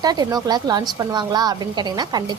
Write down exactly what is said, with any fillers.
கரெக்டாக டென் ஓ clock launch பண்ணுவாங்களா அப்படின்னு கேட்டிங்கன்னா கண்டிப்பாக